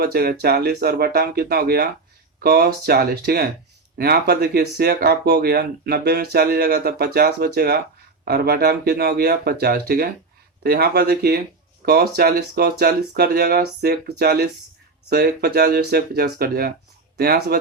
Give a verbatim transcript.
बचेगा चालीस और बटा में कितना हो गया कॉस चालीस। ठीक है, यहाँ पर देखिए सेक आपको हो गया नब्बे में चालीस जाएगा तो पचास बचेगा और बटा में कितना हो गया पचास। ठीक है, तो यहाँ पर देखिए कॉस चालीस कॉस चालीस कट जाएगा, सेक चालीस सेक पचास जो सेक पचास कट जाएगा, तो यहाँ से